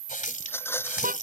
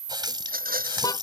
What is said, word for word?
(no speech)